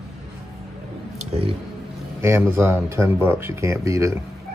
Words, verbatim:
Hey, Amazon, ten bucks, you can't beat it.